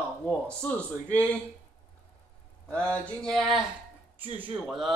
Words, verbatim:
我是水军，呃，今天继续我的